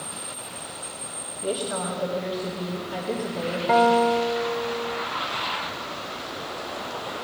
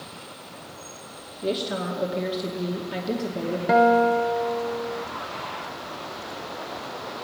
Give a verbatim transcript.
This star appears to be identified